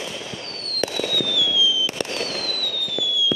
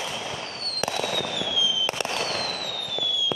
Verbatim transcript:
(no speech)